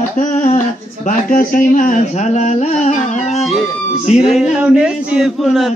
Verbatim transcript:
बाकसैमा झलाला सिरै लाउने